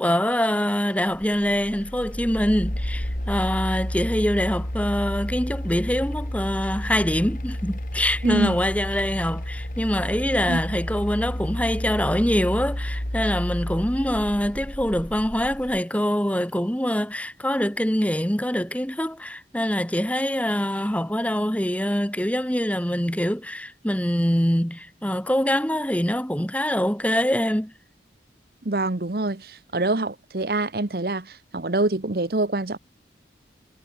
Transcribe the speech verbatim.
ở ờ, Đại học Gia Lê, thành phố Hồ Chí Minh. Ờ, chị thi vô đại học ờ, kiến trúc bị thiếu mất uh, hai điểm nên là qua Gia Lê học. Nhưng mà ý là thầy cô bên đó cũng hay trao đổi nhiều á, nên là mình cũng ờ, tiếp thu được văn hóa của thầy cô, rồi cũng ờ, có được kinh nghiệm, có được kiến thức. Nên là chị thấy ờ, học ở đâu thì ờ, kiểu giống như là mình kiểu mình ờ, cố gắng á, thì nó cũng khá là ok em. Vâng, đúng rồi. Ở đâu học thế a em thấy là học ở đâu thì cũng thế thôi, quan trọng